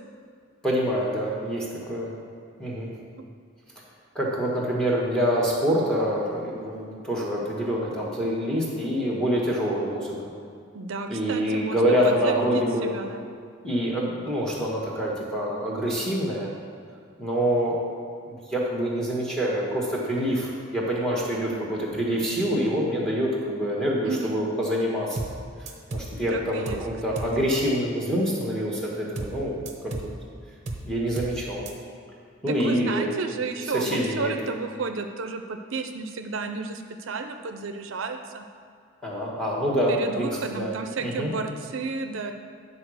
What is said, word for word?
Понимаю, да, есть такое. Мгм. Как вот, например, для спорта, э, тоже определенный там плейлист и более тяжелая музыка. Да, кстати, И можно говорят, она вроде подзарядить бы себя, да. и, аг ну, что она такая типа агрессивная, но я как бы не замечаю. Просто прилив, я понимаю, что идет какой-то прилив силы, и он мне дает как бы энергию, чтобы Мгм. позаниматься. Но чтобы я Так и там есть, каким-то кстати. агрессивным и злым становился от этого, ну, как-то вот я не замечал. Ну Так вы и знаете же, еще соседей нету. боксеры-то выходят тоже под песню всегда, они же специально подзаряжаются. Ага, а, ну да, в Перед принципе, выходом да. там всякие Мгм. борцы, да.